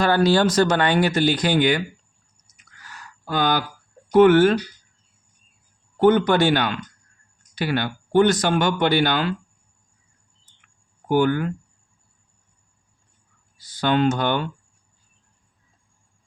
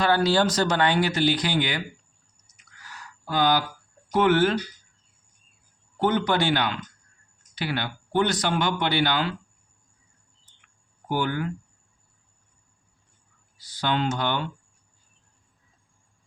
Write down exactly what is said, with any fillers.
थोड़ा नियम से बनाएंगे तो लिखेंगे आ, कुल कुल परिणाम, ठीक ना, कुल संभव परिणाम, कुल संभव